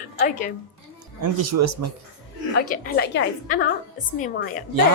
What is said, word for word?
اوكي. عندي شو اسمك؟ اوكي هلا جايز انا اسمي مايا.